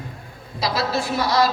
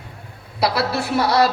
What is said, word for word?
Taqaddus ma'ab